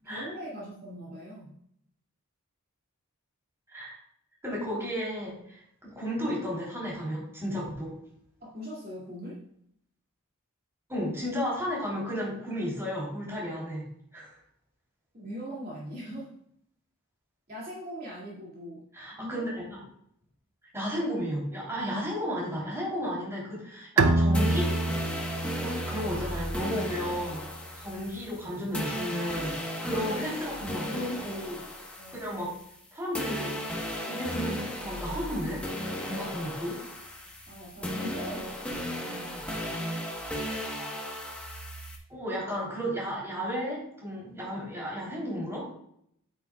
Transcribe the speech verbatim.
오래 가셨었나 봐요. 근데 거기에 그 곰도 있던데, 산에 가면. 진짜 곰도. 아, 보셨어요, 곰을? 응, 진짜 산에 가면 그냥 곰이 있어요. 울타리 안에. 위험한 거 아니에요? 야생곰이 아니고 뭐 아, 근데 있는 약간 야생곰이에요. 야, 아, 야생곰 아니다. 야생곰은 아닌데, 그, 약간 전기? 그런, 그런 거 있잖아요. 넘어오면 전기로 감전될 수 있는 그런 펜스 같은 거 해놓고, 그냥 막, 사람들이, 거기서 막 나오던데? 곰 같은 것도. 아, 약간 무서운 것 같아요. 오, 약간 그런 야, 야외 동, 야, 야, 야생 동물원?